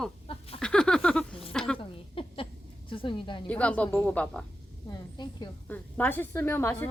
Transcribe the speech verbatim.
한송이. 주성이도 아니고. 이거 한번 먹어봐봐. 응, 땡큐. 응. 맛있으면 맛있.